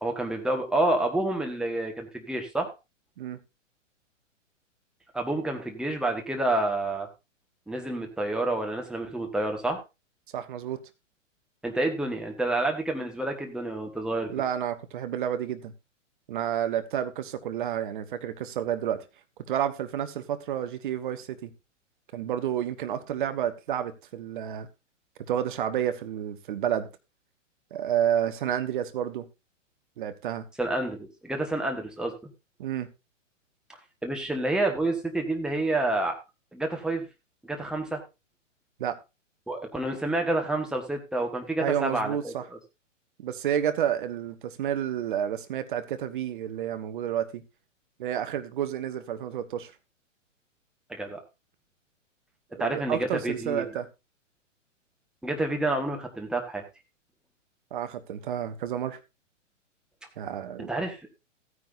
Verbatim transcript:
هو كان بيبدأوا ب آه، أبوهم اللي كان في الجيش صح؟ إمم. أبوهم كان في الجيش بعد كده نزل من الطيارة والّا الناس رمته من الطيارة صح؟ صح مضبوط. أنت إيه الدنيا؟ أنت الألعاب دي كان بالنسبة لك إيه الدنيا وأنت صغير كده؟ لأ أنا كنت باحب اللعبة دي جدًا، أنا لعبتها بالقصة كلّها، يعني فاكر القصة لغاية دلوقتي، كنت بالعب في في نفس الفترة جي تي إيه Vice City كان برضه يمكن أكتر لعبة اتلعبت في ال كانت واخدة شعبية في ال في البلد، آآ San Andreas برضه لعبتها. San Andreas جاتا San Andreas قصدك. إمم. مش اللي هي Vice City دي اللي هي جاتا خمسة جاتا خمسة؟ لأ. و كنا بنسميها جاتا خمسة و6 وكان في جاتا أيوه سبعة أنا مضبوط فاكر صح، أصلًا. بس هي جاتا التسمية الرسمية بتاعة جاتا V اللي هي موجودة دلوقتي، اللي هي آخر جزء نزل في ألفين وتلتاشر. يا جدع. أنت عارف إن أكتر جاتا V سلسلة دي لعبتها. جاتا V دي أنا عمري ما ختمتها في حياتي. آه ختمتها كذا مرة. يا أنت عارف